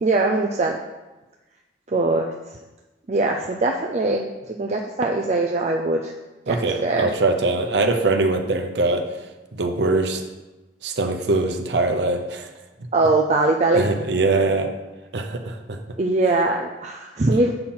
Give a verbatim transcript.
Yeah, one hundred percent. But yeah, so definitely, if you can get to Southeast Asia, I would get to Okay, I'll there. try Thailand. I had a friend who went there and got the worst stomach flu of his entire life. Oh, Bali Belly. Yeah. Yeah. So you